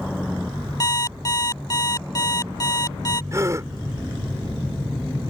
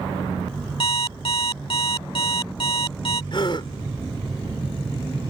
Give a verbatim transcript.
(no speech)